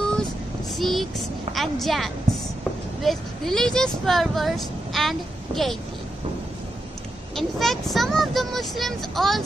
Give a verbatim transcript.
Hindus, Sikhs and Jains with religious fervors and gaiety. In fact, some of the Muslims also